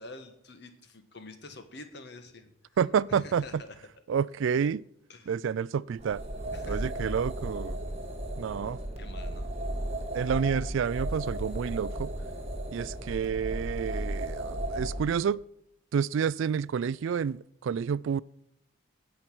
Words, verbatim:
tal? ¿Tú- ¿Y tú comiste sopita? Me decían. Ok, le decían el sopita. Oye, qué loco. No, Qué mano. en la universidad a mí me pasó algo muy loco y es que es curioso, tú estudiaste en el colegio, en colegio público.